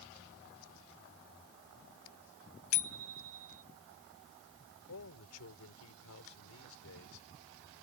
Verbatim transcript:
All the children keep house in these days.